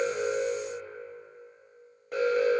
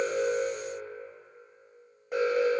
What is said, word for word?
(no speech)